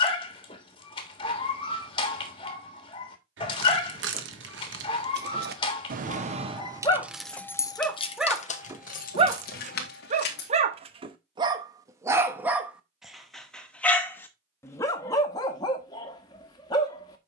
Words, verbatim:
(no speech)